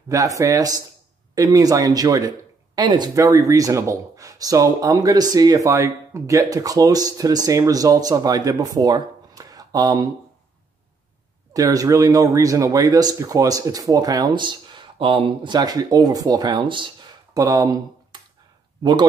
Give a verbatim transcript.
that fast, it means I enjoyed it. And it's very reasonable. So I'm going to see if I get to close to the same results as I did before. Um, there's really no reason to weigh this because it's four pounds. Um, it's actually over four pounds. But um, we'll go